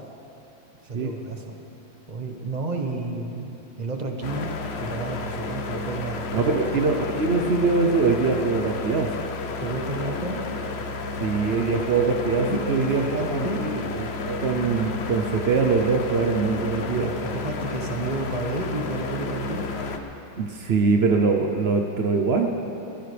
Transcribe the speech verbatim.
Yo sí. tengo caso. Hoy, no, y el otro aquí, no, pero quiero, quiero decirle eso hoy día de la confianza. ¿Te gusta mucho? Sí, hoy día juego de confianza y hoy día con, con Cepeda los dos jugaron muy confianza. ¿Te que salió para él y para él? Sí, pero lo, lo otro igual.